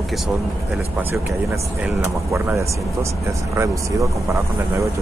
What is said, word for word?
que son el espacio que hay en, en la mancuerna de asientos es reducido comparado con el nueve